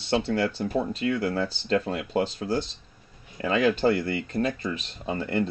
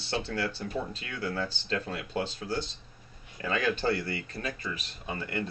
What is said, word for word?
something that's important to you, then that's definitely a plus for this. And I got to tell you, the connectors on the end